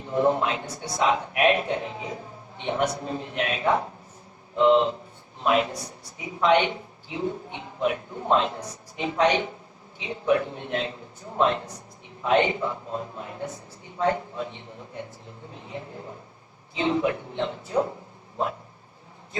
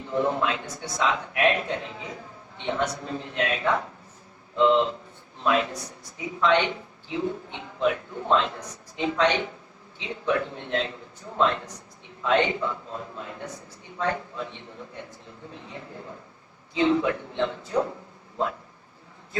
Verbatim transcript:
दोनों माइनस के साथ ऐड करेंगे तो यहाँ से हमें मिल जाएगा minus sixty five Q equal to minus sixty five Q equal to मिल जाएगा बच्चों minus sixty five upon minus sixty five और ये दोनों कैंसिल होकर मिल गया हमें वन। क्यू इक्वल टू मिला बच्चों वन।